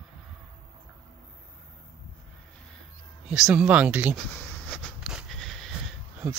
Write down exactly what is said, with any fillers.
Jestem w Anglii,